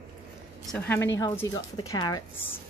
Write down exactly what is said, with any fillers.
So how many holes you got for the carrots?